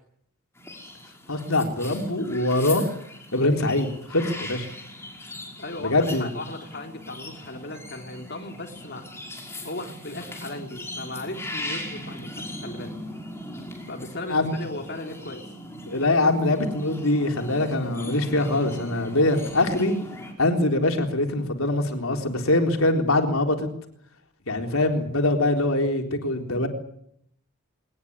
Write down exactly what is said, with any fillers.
اصلا ضربه وراه ابراهيم سعيد، خلصت يا باشا. ايوه بجد احمد الحلنجي بتاع النص خلي بالك كان هينضم، بس مع هو في الاخر حلنجي فما عرفش يظبط مع المنتخب خلي بالك. فبس انا بالنسبه لي هو فعلا لعيب كويس. لا يا عم لعبه النور دي خلي بالك انا ماليش فيها خالص، انا ديت اخري انزل يا باشا فرقتي المفضله مصر المقاصه. بس هي المشكله ان بعد ما هبطت يعني فاهم بداوا بقى اللي هو ايه يتكوا الدوائر